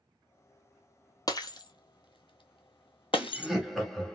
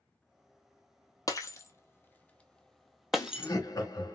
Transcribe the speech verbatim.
(no speech)